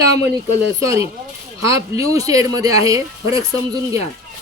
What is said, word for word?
Chintamani colour, sorry हा blue शेडमध्ये आहे, फरक समजून घ्या.